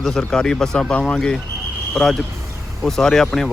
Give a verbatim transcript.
ਤਾਂ ਸਰਕਾਰੀ ਬੱਸਾਂ ਪਾਵਾਂਗੇ, ਪਰ ਅੱਜ ਉਹ ਸਾਰੇ ਆਪਣੇ